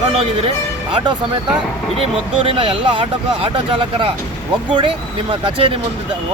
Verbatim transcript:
ತಗೊಂಡೋಗಿದ್ದೀರಿ. Auto ಸಮೇತ ಇಡೀ ಮದ್ದೂರಿನ ಎಲ್ಲ ಆಟೋ ಆಟೋ ಚಾಲಕರ ಒಗ್ಗೂಡಿ ನಿಮ್ಮ ಕಚೇರಿ ಮುಂದೆ